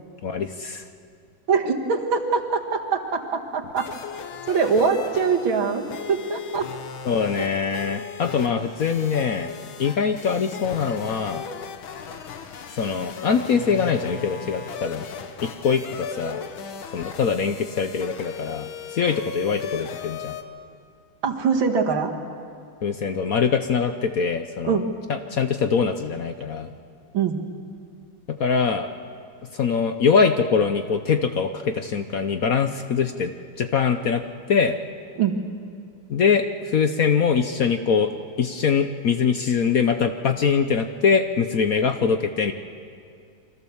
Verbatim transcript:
終わりっす。それ終わっちゃうじゃん。そうだね。あとまあ普通にね、意外とありそうなのはその安定性がないじゃん、相手と違って。多分一個一個がさ、そのただ連結されてるだけだから強いとこと弱いとこで立てるじゃん。あ、風船だから。風船と丸がつながってて、その、うん、ちゃ、ちゃんとしたドーナツじゃないから、うん、だからその弱いところにこう手とかをかけた瞬間にバランス崩してジャパーンってなって、うん、で風船も一緒にこう一瞬水に沈んでまたバチンってなって結び目がほどけて